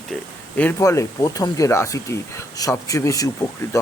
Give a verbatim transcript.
এর ফলে প্রথম যে রাশিটি সবচেয়ে বেশি উপকৃত